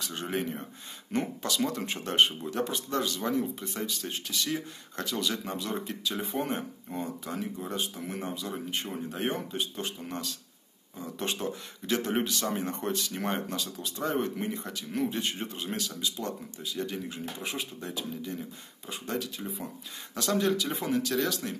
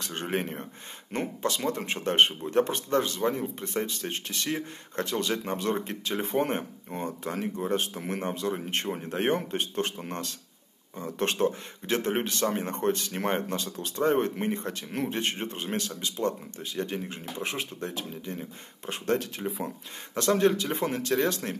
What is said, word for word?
к сожалению. Ну, посмотрим, что дальше будет. Я просто даже звонил в представительство эйч ти си, хотел взять на обзоры какие-то телефоны. Вот, они говорят, что мы на обзоры ничего не даем. То есть то, что нас, то, что где-то люди сами находятся, снимают, нас это устраивает, мы не хотим. Ну, речь идет, разумеется, о бесплатном. То есть я денег же не прошу, что дайте мне денег. Прошу, дайте телефон. На самом деле телефон интересный.